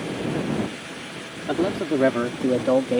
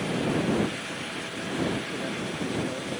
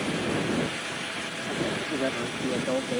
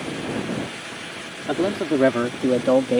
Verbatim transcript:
I've looked at the river, the adult